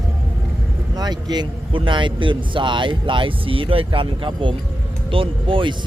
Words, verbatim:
ไล่เก่งคุณนายตื่นสายหลายสีด้วยกันครับผมต้นโป้ย